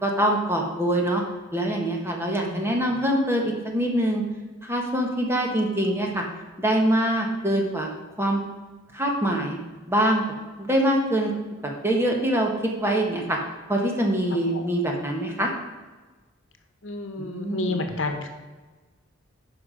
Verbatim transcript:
ก็ต้องกอบโกยเนาะ แล้วอย่างเงี้ยค่ะ เราอยากจะแนะนำเพิ่มเติมอีกสักนิดหนึ่ง ถ้าช่วงที่ได้จริง ๆ เนี่ยค่ะ ได้มากเกินกว่าความคาดหมายบ้าง ได้มากเกินแบบเยอะ ๆ ที่เราคิดไว้ อย่างเงี้ยค่ะ พอที่จะมี ครับผม มีแบบนั้นไหมคะ? อืม อืมีเหมือนม กัน ค